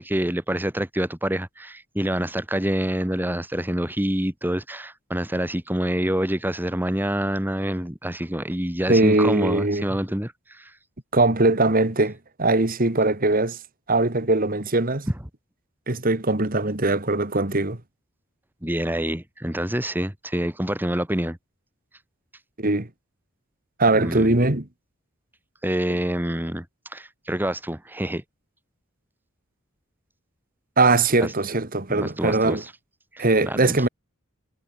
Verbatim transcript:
que le parece atractiva a tu pareja y le van a estar cayendo, le van a estar haciendo ojitos, van a estar así como de, oye, ¿qué vas a hacer mañana? El- Así como, y ya es incómodo, ¿sí me Sí, van a entender? completamente. Ahí sí, para que veas, ahorita que lo mencionas, estoy completamente de acuerdo contigo. Bien ahí. Entonces, sí, sí, ahí compartimos la opinión. Sí. A ver, tú Mm, dime. em, creo que vas tú. Jeje. Ah, Vas, cierto, cierto, vas per- tú, vas tú, vas tú. perdón. Eh, Nada, es que tranqui.